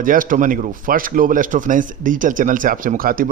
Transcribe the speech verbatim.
जय astro money गुरु first global astro finance digital channel से आपसे मुखातिब